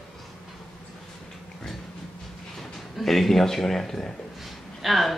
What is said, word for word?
Right. Anything else you want to add to that? Um,